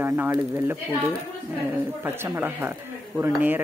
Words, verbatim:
நாலு வெள்ளைப்பூடு, பச்சை மிளகாய், ஒரு நேர